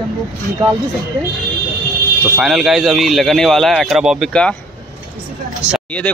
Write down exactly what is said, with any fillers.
हम लोग निकाल भी सकते हैं। तो फाइनल गाइस अभी लगने वाला है अकरा बॉबिक का। ये देखो